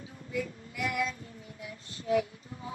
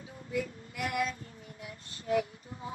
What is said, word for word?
بالله من الشيطان